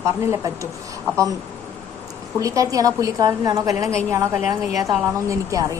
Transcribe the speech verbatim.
പറഞ്ഞില്ലേ പറ്റും. അപ്പം പുള്ളിക്കാരത്തിയാണോ പുള്ളിക്കാരനാണോ കല്യാണം കഴിഞ്ഞാണോ കല്യാണം കഴിയാത്ത ആളാണോ എന്ന് എനിക്കറിയില്ല.